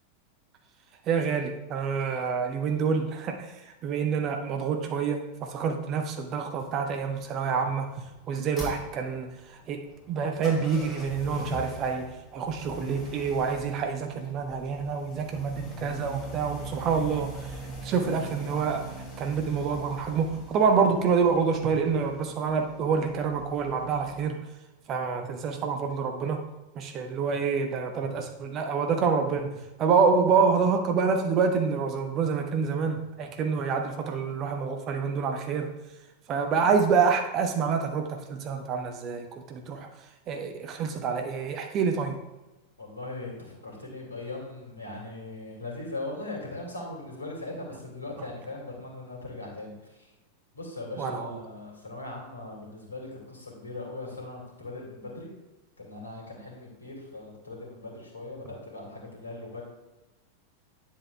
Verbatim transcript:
يا غالي، انا اليومين دول بما ان انا مضغوط شويه فافتكرت نفس الضغطه بتاعت ايام الثانويه عامه. وازاي الواحد كان إيه بقى فاهم بيجري من ان هو مش عارف هي- هيخش كليه ايه، وعايز يلحق يذاكر المنهج هنا ويذاكر ماده كذا وبتاع. وسبحان الله اكتشف في الاخر ان هو كان بادئ الموضوع اكبر من حجمه. وطبعا برضو الكلمه دي مغلوطه شويه، لان ربنا سبحانه وتعالى هو اللي كرمك، هو اللي عدى على خير. فما تنساش طبعا فضل ربنا، مش اللي هو ايه ده طلعت اسد، لا هو ده كرم ربنا. فبقى بقى افكر بقى نفسي دلوقتي ان ربنا زي ما كان زمان هيكرمني ويعدي الفتره اللي الواحد مضغوط فيها اليومين دول على خير. فبقى عايز بقى أح- اسمع بقى تجربتك في ثالث ثانوي كانت عامله ازاي، كنت بتروح إيه، خلصت على ايه، احكي لي طيب. والله انت فكرتني بايام يعني لذيذه، والله هي كانت ايام صعبه بالنسبه لي ساعتها، بس دلوقتي يعني فاهم بتمنى انها ترجع تاني. بص يا باشا، وانا انا ثانويه عامه بالنسبه لي كانت قصه كبيره قوي، اصل انا كنت بادئ من بدري. كان انا كان حلمي كبير، فكنت بادئ من بدري شويه، بدات بقى الحاجات اللي هي اللغات.